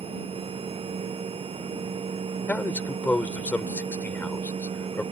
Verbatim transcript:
The town is composed of some sixty houses.